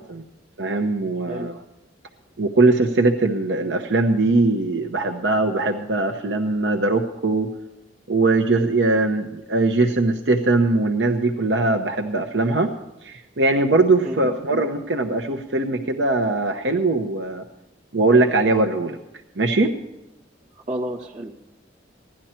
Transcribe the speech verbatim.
فاهم و... وكل سلسلة ال- الأفلام دي بحبها، وبحب أفلام ذا روك وجيسون ستيثم والناس دي كلها بحب أفلامها. يعني برضو في مم. في مرة ممكن أبقى أشوف فيلم كده حلو و- وأقول لك عليه وأوريهولك، ماشي؟ خلاص حلو.